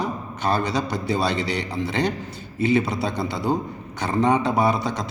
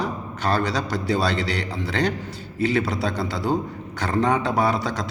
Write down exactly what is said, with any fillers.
ಕಾವ್ಯದ ಪದ್ಯವಾಗಿದೆ. ಅಂದರೆ ಇಲ್ಲಿ ಬರ್ತಕ್ಕಂಥದ್ದು ಕರ್ನಾಟ ಭಾರತ ಕಥಾ